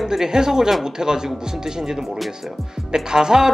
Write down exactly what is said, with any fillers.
들이 해석을 잘 못해가지고 무슨 뜻인지는 모르겠어요. 근데 가사를